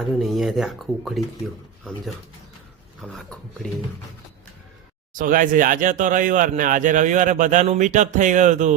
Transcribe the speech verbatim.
સારું ને અહીંયાથી આખું ઉખડી ગયું આમ જો આમ આખું ઉખડી ગયું. સો ગાઈઝ આજે તો રવિવાર ને આજે રવિવારે બધાનું મીટઅપ થઈ ગયું હતું.